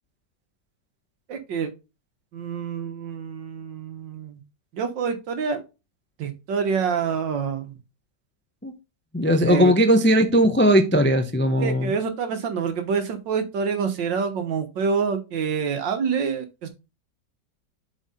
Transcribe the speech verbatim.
Peki, mm, yo juego de historia, de historia, Ya sé, o como eh, que consideráis tú un juego de historia, así que, que como... eso estaba pensando, porque puede ser juego de historia considerado como un juego que hable,